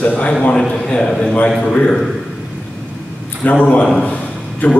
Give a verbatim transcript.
that I wanted to have in my career. Number one, to work